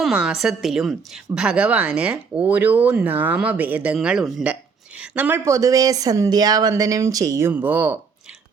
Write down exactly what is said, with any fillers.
മാസത്തിലും ഭഗവാന് ഓരോ നാമഭേദങ്ങളുണ്ട്. നമ്മൾ പൊതുവെ സന്ധ്യാവന്ദനം ചെയ്യുമ്പോൾ